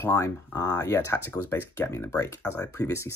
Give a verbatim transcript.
climb. Uh, yeah, tacticals basically get me in the break, as I previously